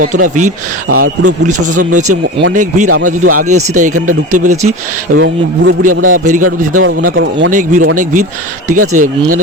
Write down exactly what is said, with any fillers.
কতটা ভিড় আর পুরো পুলিশ প্রশাসন রয়েছে, অনেক ভিড়। আমরা যদি আগে এসেছি তাই এখানটা ঢুকতে পেরেছি এবং পুরোপুরি আমরা ফেরিঘাট অবধি যেতে পারবো না, কারণ অনেক ভিড় অনেক ভিড় ঠিক আছে। মানে